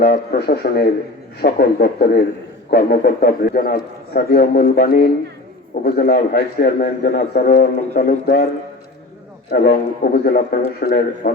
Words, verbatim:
প্রশাসনের সকল দপ্তরের কর্মকর্তা জনাব সাদিয়ামুল বানিন, উপজেলা ভাইস চেয়ারম্যান জনাব সরোয়ার তালুকদার এবং উপজেলা প্রশাসনের